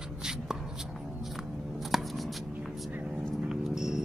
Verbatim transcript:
(no speech)